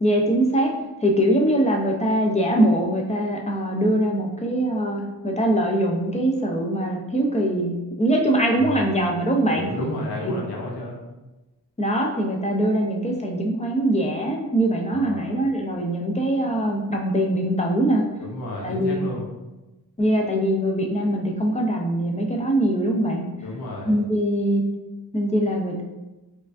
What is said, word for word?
Yeah, chính xác. Thì, kiểu, giống như là, người ta giả bộ người ta, ờ, đưa ra một cái, ơ người ta lợi dụng cái sự mà hiếu kỳ nói chung ai cũng muốn làm giàu mà, đúng hông bạn? Ừm, đúng rồi, ai cũng Thì muốn làm giàu hết trơn. đó, thì người ta đưa ra những cái sàn chứng khoán giả như bạn nói hồi Ờ. nãy đó, rồi những cái, ơ, đồng tiền điện tử nè. Đúng rồi, Tại chính xác vì luôn. yeah, tại vì người Việt Nam mình thì không có rành về mấy cái đó nhiều, đúng hông bạn? Đúng rồi. Nên chi nên chi là người